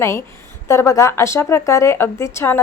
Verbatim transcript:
नाही. तर बघा अशा प्रकारे अगदी छान